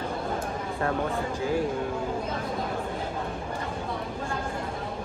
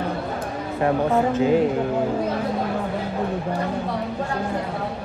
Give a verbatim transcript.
Kasama ko si Jay.